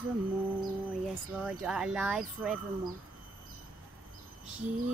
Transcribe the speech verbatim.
forevermore. Yes, Lord, you are alive forevermore. He